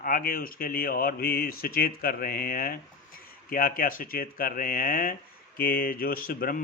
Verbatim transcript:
आगे उसके लिए और भी सचेत कर रहे हैं। क्या क्या सचेत कर रहे हैं कि जो ब्रह्म